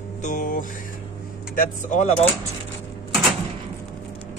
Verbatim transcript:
तो that's all about